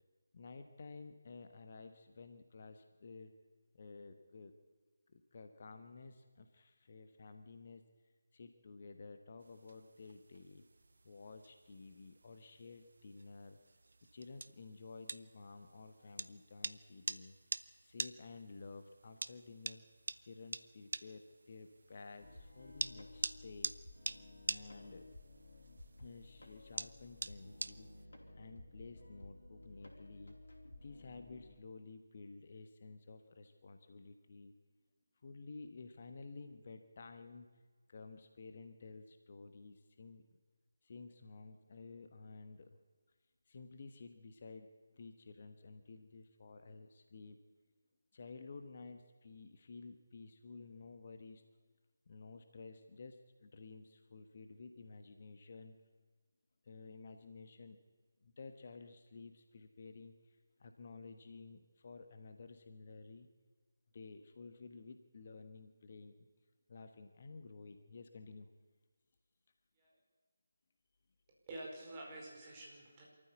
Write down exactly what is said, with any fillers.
Nighttime uh, arrives when class uh, uh, c- c- calmness, uh, f- familyness sit together, talk about their day, watch T V, or share dinner. Children enjoy the warm or family time, feeling safe and loved. After dinner, children prepare their bags for the next day and uh, sh- sharpen pencil and place notebook neatly. These habits slowly build a sense of responsibility. Fully, uh, finally, bedtime comes. Parent tell stories, sing, sing songs, uh, and simply sit beside the children until they fall asleep. Childhood nights fe- feel peaceful, no worries, no stress, just dreams fulfilled with imagination. Uh, imagination, the child sleeps preparing, acknowledging for another similarly day, fulfilled with learning, playing, laughing, and growing. Yes, continue. Yeah, this was an amazing session.